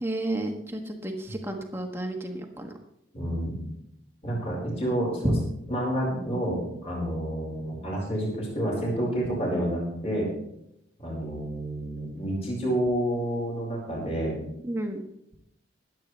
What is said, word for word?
へえ、じゃあちょっといちじかんとかだったら見てみようかな。うん。なんか一応、その漫画の、あのーあらすじとしては戦闘系とかではなくて、あのー日常の中で、うん。